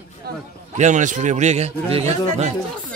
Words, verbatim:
Gel Maneş buraya, buraya gel. Buraya gel.